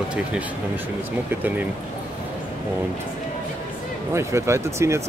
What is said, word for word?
Technisch noch ein schönes Moped daneben und ja, ich werde weiterziehen jetzt.